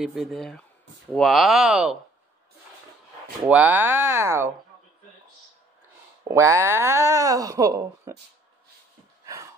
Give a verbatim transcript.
Keep it there. Wow. Wow. Wow.